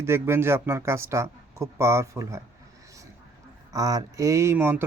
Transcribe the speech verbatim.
দেখবেন যে আপনার কাজটা খুব পাওয়ারফুল হয়। আর এই মন্ত্র